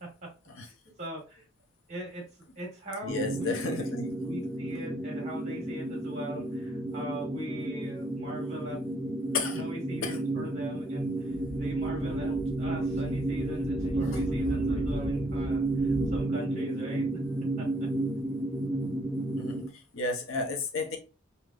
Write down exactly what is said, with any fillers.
So it, it's it's how Yes, definitely. we see it and how they see it as well. Uh, we marvel at snowy seasons for them, and they marvel at uh, sunny seasons and stormy seasons as well in uh, some countries, right? Mhm. Yes, uh, it's, I think.